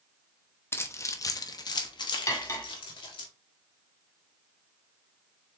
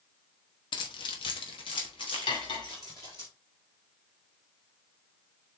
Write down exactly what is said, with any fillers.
(no speech)